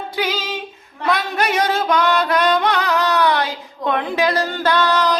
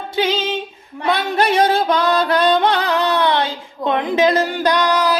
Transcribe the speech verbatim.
மங்கையொரு பாகமாய் கொண்டெழுந்தாய்.